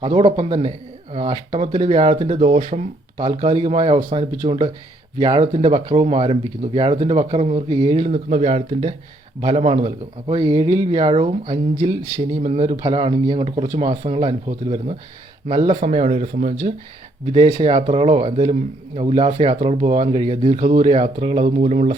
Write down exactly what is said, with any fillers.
അതോടൊപ്പം തന്നെ അഷ്ടമത്തിൽ വ്യാഴത്തിൻ്റെ ദോഷം താൽക്കാലികമായി അവസാനിപ്പിച്ചുകൊണ്ട് വ്യാഴത്തിൻ്റെ വക്രവും ആരംഭിക്കുന്നു. വ്യാഴത്തിൻ്റെ വക്രം നിങ്ങൾക്ക് ഏഴിൽ നിൽക്കുന്ന വ്യാഴത്തിൻ്റെ ഫലമാണ് നൽകുന്നത്. അപ്പോൾ ഏഴിൽ വ്യാഴവും അഞ്ചിൽ ശനിയും എന്നൊരു ഫലമാണ് ഇനി അങ്ങോട്ട് കുറച്ച് മാസങ്ങളുടെ അനുഭവത്തിൽ വരുന്നത്. നല്ല സമയമാണ് ഇവരെ സംബന്ധിച്ച്. വിദേശ യാത്രകളോ എന്തെങ്കിലും ഉല്ലാസ യാത്രകൾ പോകാൻ കഴിയുക, ദീർഘദൂര യാത്രകൾ അതുമൂലമുള്ള